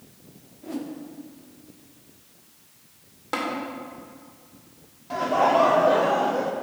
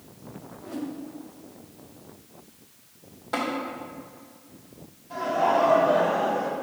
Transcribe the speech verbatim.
(no speech)